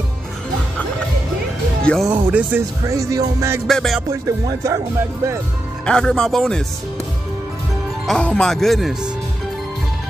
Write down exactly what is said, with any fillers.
Yo, this is crazy on max bet. I pushed it one time on max bet after my bonus. Oh my goodness.